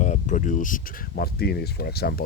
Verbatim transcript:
uh, produced martinis, for example,